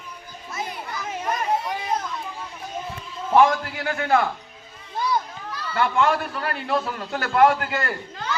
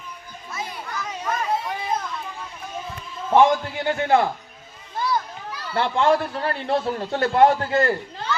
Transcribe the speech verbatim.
பாவத்துக்கு என்ன செய்யணும்? நான் பாவத்துக்கு சொன்னா நீ நோ சொல்லணும். சொல்லு பாவத்துக்கு.